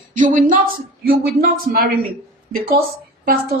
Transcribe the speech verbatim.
You will not, you will not marry me because Pastor